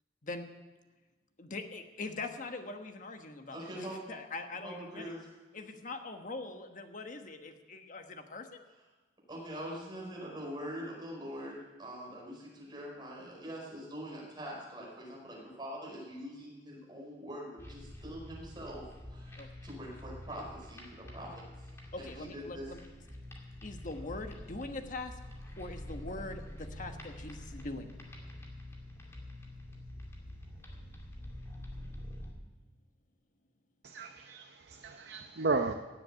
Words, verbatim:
then they, if that's not it, what are we even arguing about? Okay, I, I don't really. If it's not a role, then what is it? If it, is it a person? Okay, I was just gonna say that the word of the Lord um, that we see to Jeremiah, yes, is doing a task. Like for example, like your father is using his own word, which is still himself, to bring forth prophecy to the prophets. Okay, let me, let, let me. Is the word doing a task, or is the word the task that Jesus is doing? Bro.